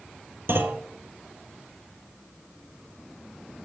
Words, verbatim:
(no speech)